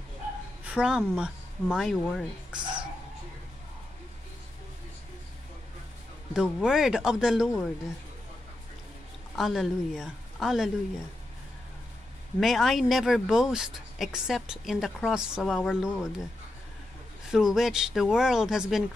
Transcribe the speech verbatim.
from my works. The word of the Lord. Alleluia. Alleluia. May I never boast except in the cross of our Lord, through which the world has been